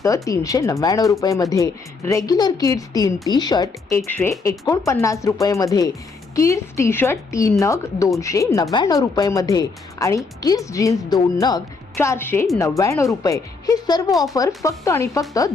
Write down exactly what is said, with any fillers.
फक्त तीनशे नव्याण्णव रुपयामध्ये. रेग्युलर किड्स तीन टी शर्ट एकशे एकोणपन्नास रुपयामध्ये. किड्स टी शर्ट तीन नग दोनशे नव्याण्णव रुपयामध्ये आणि किड्स जीन्स दोन नग चारशे नव्याण्णव रुपये. ही सर्व ऑफर फक्त आणि फक्त